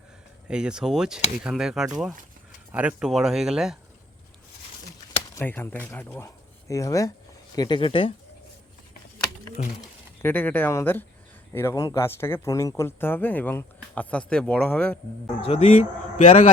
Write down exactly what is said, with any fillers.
এই যে সবুজ এইখান থেকে কাটবো, আর একটু বড় হয়ে গেলে এইখান থেকে কাটবো। এইভাবে কেটে কেটে কেটে কেটে আমাদের এইরকম গাছটাকে প্রুনিং করতে হবে এবং আস্তে আস্তে বড় হবে। যদি পেয়ারা গাছ